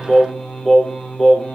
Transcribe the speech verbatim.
Bom, bom, bom.